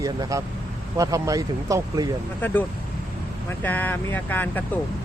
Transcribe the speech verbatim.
เปลี่ยนนะครับว่าทำไมถึงต้องเปลี่ยนมันสะดุดมันจะมีอาการกระตุก